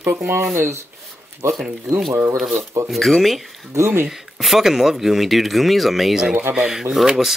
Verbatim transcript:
Pokemon is fucking Gooma or whatever the fuck it is. Goomy? Goomy. I fucking love Goomy, dude. Goomy is amazing. Right, well, how about Moon?